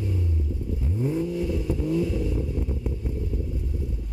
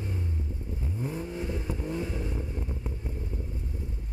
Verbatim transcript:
(no speech)